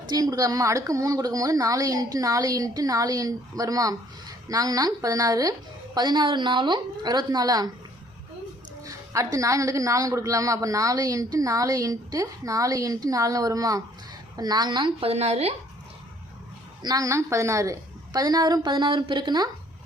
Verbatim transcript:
த்ரீன்னு கொடுக்கலாமா, அடுக்கு மூணு கொடுக்கும்போது நாலு இன்ட்டு நாலு இன்ட்டு நாலு இன் வருமா, நாங்கள் நாங்கள் பதினாறு, பதினாறு நாலும் அறுபத்தி நாலா, அடுத்து நாலு அடுக்கு நாலுன்னு கொடுக்கலாமா, அப்போ நாலு இன்ட்டு நாலு இன்ட்டு நாலு இன்ட்டு நாலுன்னு வருமா, இப்போ நாங்கள் நாங்கள் பதினாறு, நாங்கள் நாங்கள் பதினாறு, பதினாறும் பதினாறும் பெருக்குன்னா